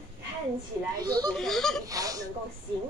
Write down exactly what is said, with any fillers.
看起来就不像是一条能够行